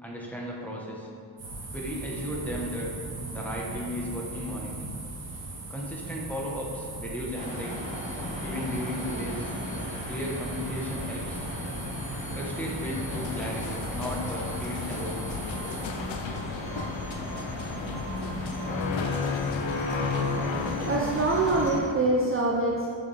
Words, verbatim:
understand the process. We reassure them that the right team is working on it. Consistent follow-ups reduce anxiety, even during delays. Clear communication helps. Trust is built through clarity, not the speed alone. A strong knowledge base uh, makes